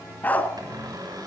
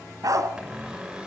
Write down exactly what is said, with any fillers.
(no speech)